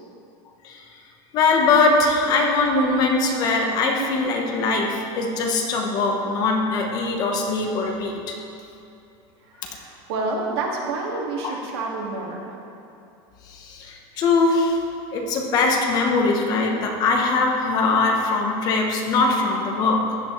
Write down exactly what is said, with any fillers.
Well, but I want moments where I feel like life is just a walk, not a eat or sleep or repeat. Well, that's why we should travel more. True, it's the best memories, right? That I have heard from trips, not from the work.